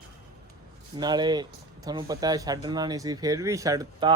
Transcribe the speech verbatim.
ਨਾਲੇ ਤੁਹਾਨੂੰ ਪਤਾ ਛੱਡਣਾ ਨਹੀਂ ਸੀ, ਫਿਰ ਵੀ ਛੱਡਤਾ।